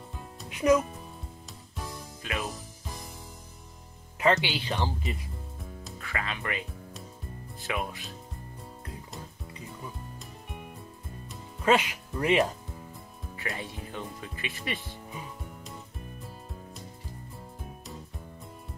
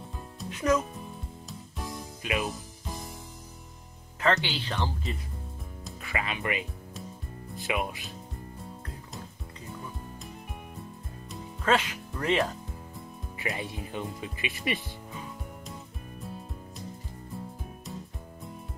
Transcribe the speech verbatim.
Snow. Flow. Turkey sandwiches. Cranberry sauce. Good one, good one. Chris Rea. Driving home for Christmas.